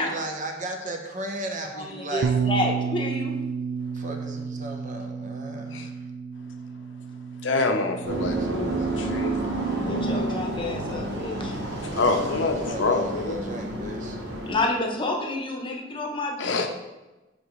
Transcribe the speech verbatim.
Like, I got that crayon apple. You like, you hear you? Fuck is you talking about, man? Damn, I feel like a tree. Put your drunk ass up, bitch. Oh, I'm not drunk. Not even talking to you, nigga. Get off my dick.